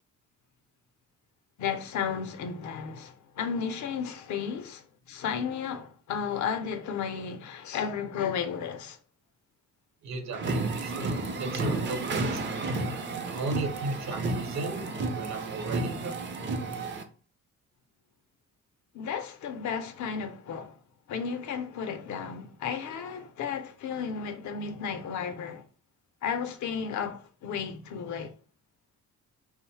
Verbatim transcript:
That sounds intense. Amnesia in space? Sign me up. I'll add it to my ever growing list. You definitely should. It's a real treasure. I'm only a few chapters in, but I'm already hooked. That's the best kind of book, when you can put it down. I had that feeling with the Midnight Library. I was staying up way too late.